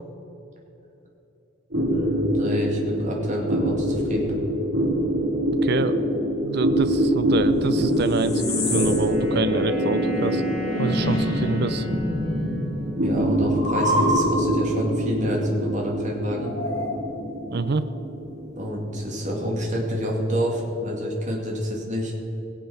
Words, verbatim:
Nee, ich bin aktuell mit meinem Auto zufrieden. Okay, du- das ist nur de, das ist deine einzige Begründung, warum du kein Elektroauto fährst. Weil du schon zufrieden bist. Ja, und auch preislich, das kostet ja schon viel mehr als ein normaler Kleinwagen. Mhm. Und es ist auch umständlich auf dem Dorf. Also ich könnte das jetzt nicht